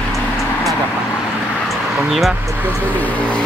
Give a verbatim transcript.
น่าจะไปตรงนี้ปะ